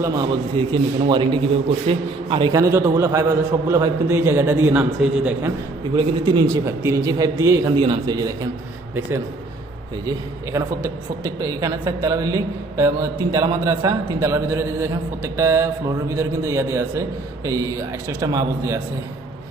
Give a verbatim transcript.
আবার দেখেন এখানে ওয়ারিংটা কীভাবে করছে। আর এখানে যতগুলো পাইপ আছে সবগুলো পাইপ কিন্তু এই জায়গাটা দিয়ে নামছে, এই যে দেখেন এগুলো কিন্তু তিন ইঞ্চি পাইপ তিন ইঞ্চি পাইপ দিয়ে এখান দিয়ে নামছে, এই যে দেখেন দেখছেন এই যে এখানে প্রত্যেক প্রত্যেকটা এখানে চারতলা বিল্ডিং তিনতলা মাদ্রাসা, তিনতলার ভিতরে দেখেন প্রত্যেকটা ফ্লোরের ভিতরে কিন্তু ইয়া দিয়ে আছে এই এক্সট্রা এক্সট্রা মাহবুজ দিয়ে আছে।